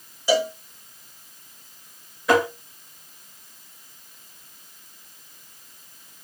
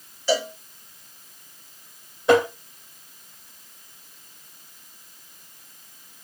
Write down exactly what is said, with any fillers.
(no speech)